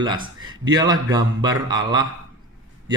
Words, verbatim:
Dialah gambar Allah